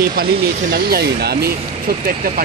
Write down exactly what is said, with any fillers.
এই পানি নিয়েছে আমি জানি না, আমি ছোট্ট একটা